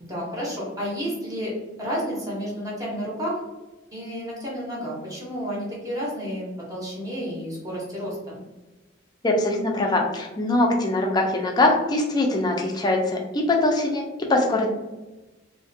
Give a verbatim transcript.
Да, хорошо. А есть ли разница между ногтями на руках и ногтями на ногах? Почему они такие разные по толщине и скорости роста? Ты абсолютно права. Ногти на руках и ногах действительно отличаются и по толщине, и по скорости